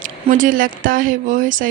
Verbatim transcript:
मुझे लगता है वो सही